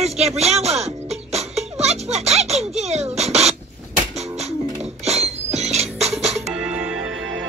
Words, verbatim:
There's Gabriella. Watch what I can do.